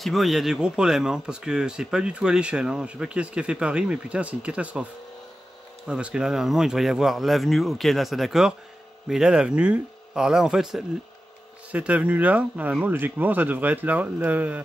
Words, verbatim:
Effectivement, il y a des gros problèmes, hein, parce que c'est pas du tout à l'échelle. Hein. Je sais pas qui est-ce qui a fait Paris, mais putain, c'est une catastrophe. Ouais, parce que là, normalement, il devrait y avoir l'avenue. Ok, là, ça d'accord. Mais là, l'avenue... Alors là, en fait, cette avenue-là, normalement, logiquement, ça devrait être la, la,